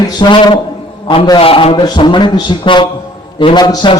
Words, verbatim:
সহ আমরা আমাদের সম্মানিত শিক্ষক এই মাদ্রাসার